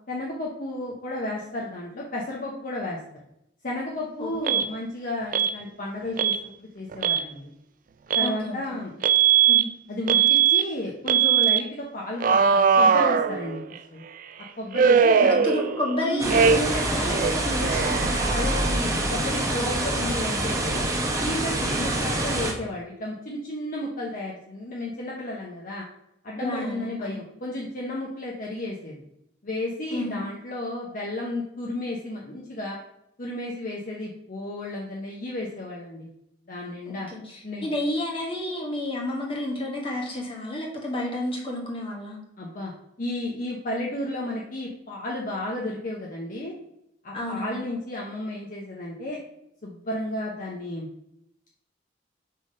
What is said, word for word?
శనగపప్పు కూడా వేస్తారు దాంట్లో. పెసరపప్పు కూడా వేస్తారు. శనగపప్పు ఓకే. మంచిగా ఇలాంటి పండగలు చేసినప్పుడు చేసేవాళ్ళండి. ఓకే. తర్వాత ఓకే. హ్మ్. అది ఉడికిచ్చి కొంచెం లైట్‌గా పాలు పోసి కొబ్బరేస్తారండి ఫస్టు. ఆ కొబ్బరేసి ఓకే. కొబ్బరి తురిమేసి అదేంటి కొబ్బరి పోపులో ఇయ్యండి పీసెస్ చిన్న చిన్నగా వేసేవాళ్ళు. ఇట్లా చిన్న చిన్న ముక్కలు తయారు చేసి అంటే మేము చిన్న పిల్లలం గదా! అడ్డం యాహ్! యాహ్! పడుతుందని భయం. కొంచెం చిన్న ముక్కలే తరిగేసేది. వేసి హుహు. దాంట్లో బెల్లం తురిమేసి మంచిగా తురిమేసి వేసేది. బోలెడంత నెయ్యి వేసేవాళ్ళండి దాని నిండా. ఓకే. ఈ నెయ్యి నెయ్యి అనేది మీ అమ్మమ్మ గారి ఇంట్లోనే తయారు చేసేవాళ్ళా? లేకపోతే బయట నుంచి కొనుక్కునేవాళ్ళా? అబ్బా! ఈ ఈ పల్లెటూరులో మనకి పాలు బాగా దొరికేవి గదండీ! ఆ పాలు అవునవును. నుంచి అమ్మమ్మ ఏం చేసేదంటే శుభ్రంగా దాన్ని